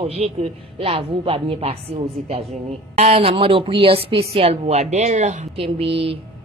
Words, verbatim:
que la vous pas bien passé aux États-Unis. On a demandé une prière spéciale pour Adèle, Kembe